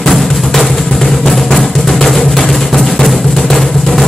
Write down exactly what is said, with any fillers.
(no speech)